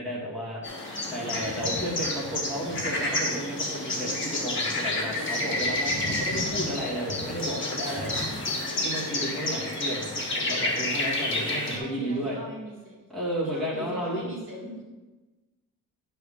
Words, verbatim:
แต่ว่าในรายแต่ว่าเพื่อนเป็นบางคนเขาเป็นคนที่บางคนมีเหตุที่จะมองอะไรแบบเขาบอกไปแล้วว่าเขาไม่ได้พูดอะไรเลยไม่ได้บอกไม่ได้อะไรที่บางทีเขาหลายเรื่องแต่แบบเป็นแค่การเล่นผมก็ยินดีด้วยเออเหมือนกันเนาะเรา